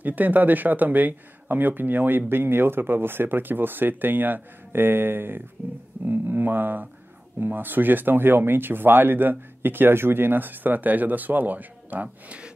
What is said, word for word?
E tentar deixar também a minha opinião aí bem neutra para você, para que você tenha é, uma, uma sugestão realmente válida e que ajude aí nessa estratégia da sua loja, tá?